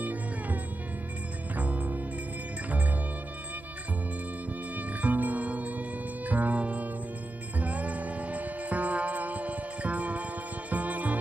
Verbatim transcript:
(no speech)